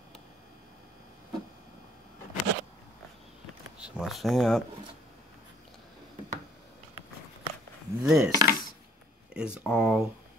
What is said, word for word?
Messing up. This is all